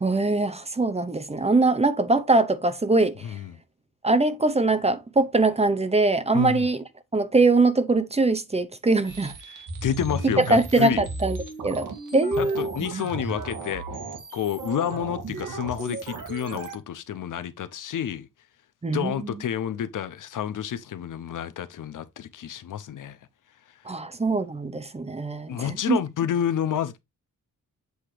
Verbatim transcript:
へえ、あ、そうなんですね。あんな、なんかバターとかすごい、うん。あれこそなんかポップな感じで、あんまうん。りなんかこの低音のところ注意して聞くような出てますよ、が言い方してっつり。なかったんですけど。ええ。ちゃんとに層に分けて、こう上物っていうか、スマホで聞くような音としても成り立つし、うードーンとん。低音出たサウンドシステムでも成り立つようになってる気しますね。ああ、そうなんですね。もちろんブルーノマ